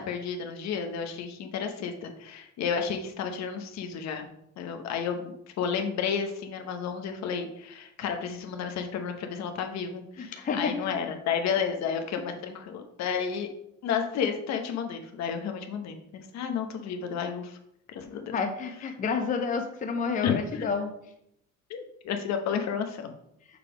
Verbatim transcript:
perdida nos dias, eu achei que quinta era sexta. E aí eu achei que você tava tirando o siso já. Aí eu, aí eu, tipo, eu lembrei assim, era umas onze, e eu falei, cara, preciso mandar mensagem pra Bruna pra ver se ela tá viva. Aí não era. Daí beleza, aí eu fiquei mais tranquilo. Daí na sexta eu te mandei. Daí eu realmente mandei. Eu disse, ah, não, tô viva. Daí, ai, ufa, graças a Deus. Ai, graças a Deus que você não morreu, gratidão. Gratidão pela informação.